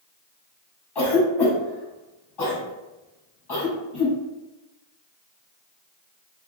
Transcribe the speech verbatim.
(no speech)